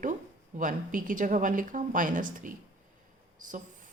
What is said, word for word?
To one, P की जगह one लिखा, माइनस थ्री. सो